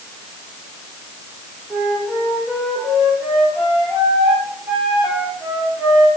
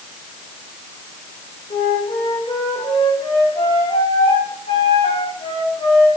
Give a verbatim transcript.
(no speech)